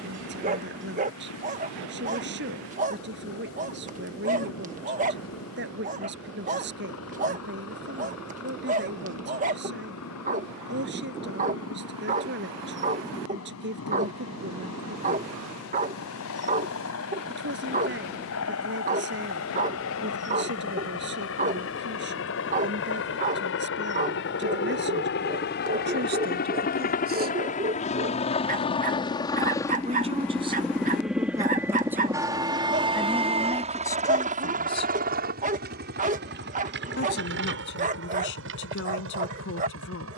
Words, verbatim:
together on she was sure that if a witness were really wanted, that witness could not escape by paying a fine, nor did they want to say. All she had done was to go to a lecture and to give the wicked woman credit. It was in vain that Lady Sarah, with considerable circumlocution, endeavoured to explain to the messenger the true state of the case. When George said that he will go back to him, and he will make it straight for us, utterly not in a condition to go into a court of law,